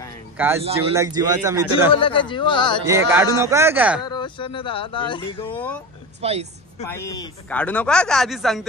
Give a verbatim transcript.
कास जीवलग जीवाचा मित्र हे काढू नको का रोशन दादा इंडिगो स्पाइस स्पाइस काढू नको का आधी सांगतो